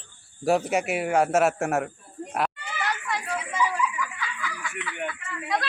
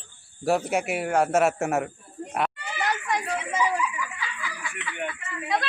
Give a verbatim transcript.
గోపికకి అందరు వస్తున్నారు.